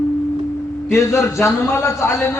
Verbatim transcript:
ते जर जन्मालाच आले ना